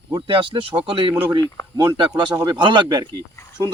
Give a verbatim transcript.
ঘুরতে আসলে সকলেই মনে করি মনটা খোলাসা হবে, ভালো লাগবে আর কি। সুন্দর